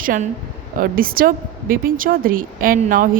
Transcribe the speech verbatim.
disturb Bipin Chaudhary, and now he